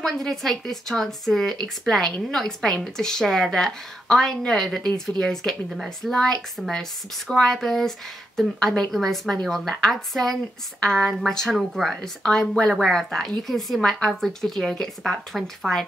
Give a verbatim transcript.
I wanted to take this chance to explain, not explain, but to share that I know that these videos get me the most likes, the most subscribers, the, I make the most money on the AdSense, and my channel grows. I'm well aware of that. You can see my average video gets about twenty-five